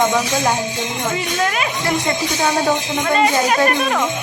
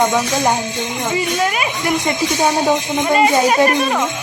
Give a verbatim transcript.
ବାବାଙ୍କ ଲାଇନ୍ ଜମି ଅଛି। ଦିଲ୍ଲୀରେ ସେଠିକି ତ ଆମେ ଦର୍ଶନ ପାଇଁ ଯାଇପାରିବୁନି।